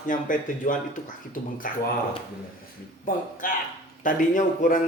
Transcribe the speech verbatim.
nyampe tujuan itu kaki tuh bengkak. Wow, bener. Bengkak. Tadinya ukuran